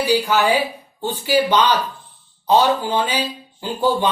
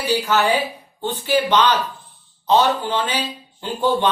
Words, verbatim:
देखा है उसके बाद और उन्होंने उनको